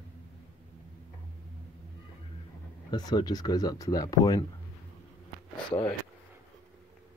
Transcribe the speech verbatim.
So it just goes up to that point. So